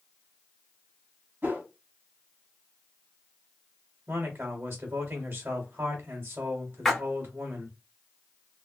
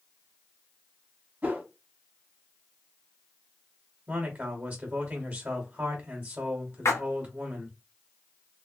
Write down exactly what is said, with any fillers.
Monica was devoting herself heart and soul to the old woman.